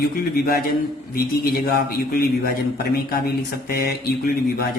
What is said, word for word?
Euclid विभाजन VT की जगह आप यूक्लिड विभाजन प्रमेय का भी लिख सकते हैं। यूक्लिड विभाजन